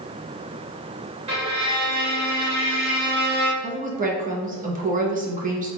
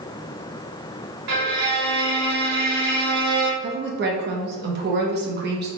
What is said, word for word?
Cover with breadcrumbs and pour over some cream